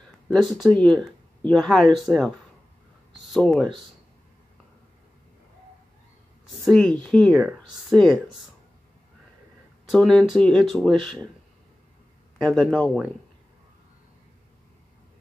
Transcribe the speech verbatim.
Listen to your, your higher self, source. See, hear, sense. Tune into your intuition and the knowing.